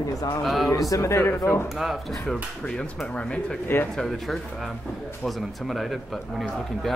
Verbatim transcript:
Uh, Were you intimidated at all? No, I just feel pretty intimate around me, to yeah. tell you the truth. Um, wasn't intimidated, but when he was looking down,